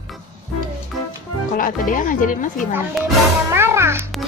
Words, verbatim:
Kalau Ate Dea ngajarin Mas gimana? Sambil marah-marah.